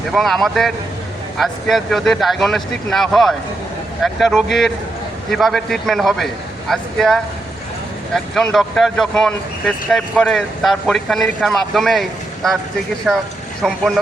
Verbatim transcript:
এবং আমাদের আজকে যদি ডায়াগনস্টিক না হয় একটা রোগীর কীভাবে ট্রিটমেন্ট হবে। আজকে একজন ডক্টর যখন প্রেসক্রাইব করে তার পরীক্ষা নিরীক্ষার মাধ্যমেই তার চিকিৎসা সম্পন্ন